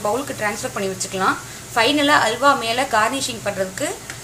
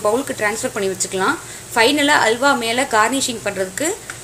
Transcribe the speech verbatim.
பவுலுக்கு ட்ரான்ஸ்ஃபர் பண்ணி வச்சுக்கலாம். ஃபைனலாக அல்வா மேலே கார்னிஷிங் பண்ணுறதுக்கு